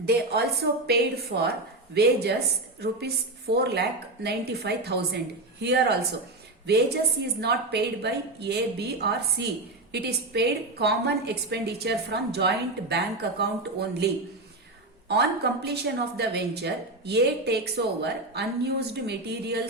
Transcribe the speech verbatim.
They also paid for wages rupees four lakh ninety-five thousand. Here also, wages is not paid by A, B or C. It is paid common expenditure from joint bank account only. On completion of the venture, A takes over unused materials